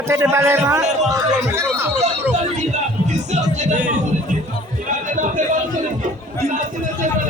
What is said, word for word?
Pwede balay mo?